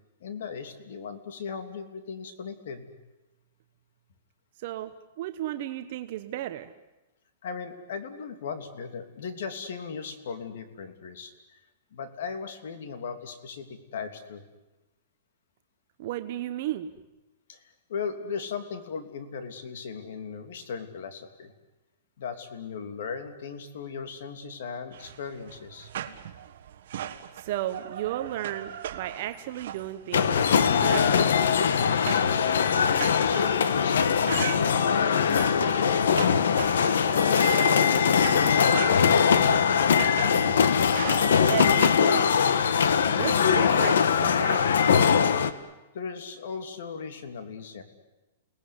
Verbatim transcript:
And I still want to see how everything is connected. So, which one do you think is better? I mean, I don't know if one's better. They just seem useful in different ways. But I was reading about specific types too. What do you mean? Well, there's something called empiricism in Western philosophy. That's when you learn things through your senses and experiences. So, you'll learn by actually doing things yourself. What's the difference? There is also rationalism.